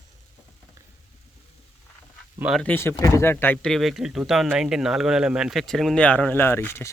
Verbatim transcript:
Maruti Swift Dzire type three vehicle two thousand nineteen నాలుగో నెల manufacturing ఉంది, ఆరో నెల రిజిస్ట్రేషన్.